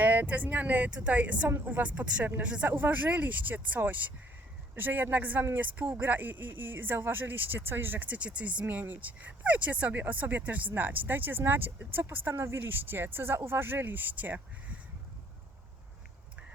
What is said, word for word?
Te zmiany tutaj są u Was potrzebne, że zauważyliście coś, że jednak z Wami nie współgra i, i, i zauważyliście coś, że chcecie coś zmienić. Dajcie sobie o sobie też znać. Dajcie znać, co postanowiliście, co zauważyliście.